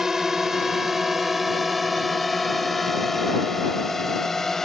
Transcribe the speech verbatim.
(no speech)